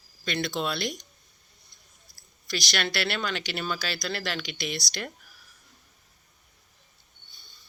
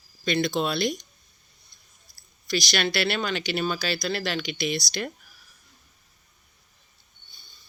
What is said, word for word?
పిండుకోవాలి. Fish అంటేనే మనకి నిమ్మకాయతోనే దానికి టేస్ట్.